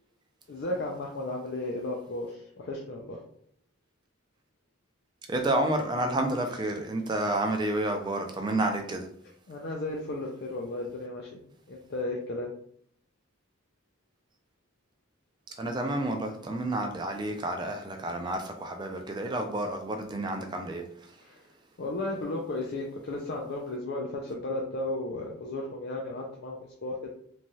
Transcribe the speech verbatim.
ازيك يا عم احمد، عامل ايه؟ ايه الاخبار؟ وحشني والله. ايه ده يا عمر، انا الحمد لله بخير. انت عامل ايه وايه اخبارك؟ طمنا عليك كده. انا زي الفل بخير والله، الدنيا ماشيه. انت ايه الكلام؟ انا تمام والله. طمنا على- عليك، على اهلك، على معارفك وحبايبك كده. ايه الاخبار؟ اخبار الدنيا عندك عامله ايه؟ والله كلهم كويسين. كنت لسه عندهم الاسبوع اللي فات في البلد ده و- وزورهم يعني، وقعدت معاهم اسبوع كده.